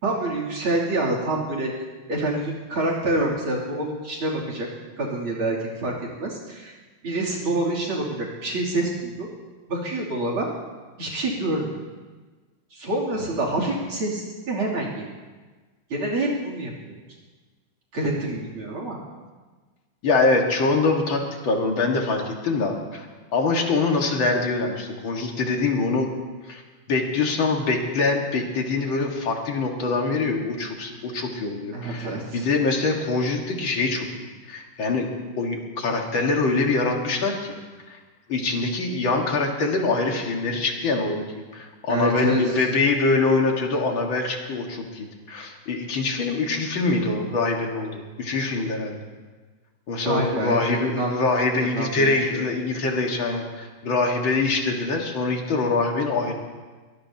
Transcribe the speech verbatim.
Tam böyle yükseldiği anda tam böyle efendim bir karakter var mesela dolabın içine bakacak kadın ya da erkek fark etmez. Birisi dolabın içine bakacak. Bir şey ses duydu. Bakıyor dolaba. Hiçbir şey görmüyor. Sonrasında hafif bir sessizlik de hemen geliyor. Genelde hep bunu yapıyoruz. Dikkat ettim mi bilmiyorum ama. Ya evet çoğunda bu taktik var. Onu ben de fark ettim de abi. Ama işte onu nasıl verdiği önemli. İşte konjükte dediğim gibi onu bekliyorsun ama bekler, beklediğini böyle farklı bir noktadan veriyor. O çok o çok iyi oluyor. Evet. Bir de mesela konjükteki şeyi çok. Yani o karakterleri öyle bir yaratmışlar ki içindeki yan karakterlerin ayrı filmleri çıktı yani oradaki. Annabelle evet, evet. Bebeği böyle oynatıyordu. Annabelle çıktı. O çok iyiydi. E, ikinci film, üçüncü film miydi o? Rahibe'nin oldu. Üçüncü filmde herhalde. Mesela rahibe, rahibe İngiltere'ye gittiler. İngiltere'de geçen rahibeyi işlediler. Sonra gittiler o rahibenin ayrı